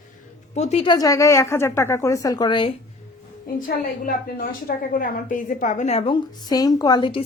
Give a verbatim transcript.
প্রতিটা জায়গায় এক হাজার টাকা করে সেল করে। ইনশাল্লাহ এগুলো আপনি নয়শো টাকা করে আমার পেজে পাবেন এবং সেম কোয়ালিটি